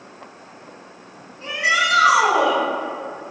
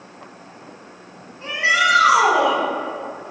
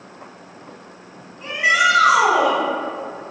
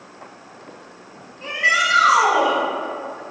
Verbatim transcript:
(no speech)